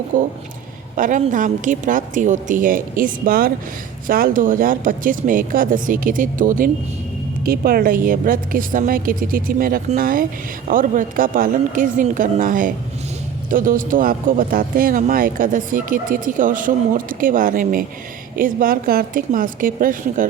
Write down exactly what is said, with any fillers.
को परम धाम की प्राप्ति होती है। इस बार साल दो हज़ार पच्चीस में एकादशी की तिथि दो दिन की पड़ रही है। व्रत किस समय किस तिथि में रखना है और व्रत का पालन किस दिन करना है, तो दोस्तों आपको बताते हैं रमा एकादशी की तिथि और शुभ मुहूर्त के बारे में। इस बार कार्तिक मास के प्रश्न कर